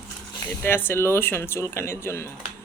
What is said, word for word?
এটা আছে লোশন চুলকানির জন্য।